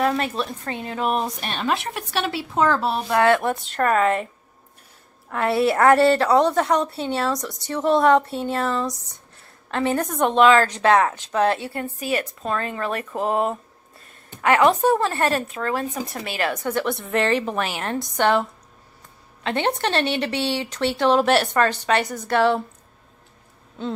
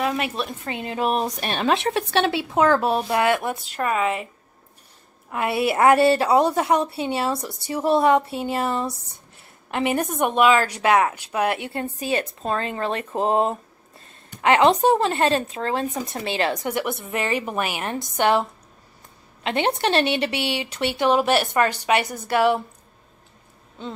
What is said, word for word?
I have my gluten-free noodles, and I'm not sure if it's going to be pourable, but let's try. I added all of the jalapenos. It was two whole jalapenos. I mean, this is a large batch, but you can see it's pouring really cool. I also went ahead and threw in some tomatoes because it was very bland, so I think it's going to need to be tweaked a little bit as far as spices go.